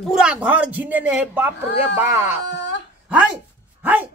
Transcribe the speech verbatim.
पूरा घर झिने ने है बाप रे बाप। हाय हाय